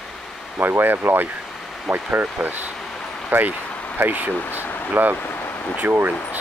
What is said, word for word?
my way of life, my purpose, faith, patience, love, endurance.